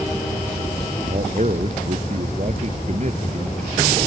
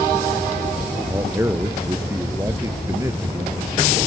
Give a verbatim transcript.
All error which he is likely to commit